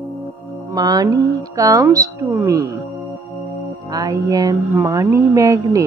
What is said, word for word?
Money comes to me. I am money magnet.